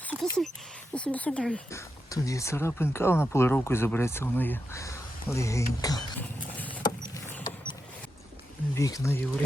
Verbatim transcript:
Вісім, вісім сюди. Тут є царапинка, а на полировку забереться, вона є легенька. Вікна Юрі.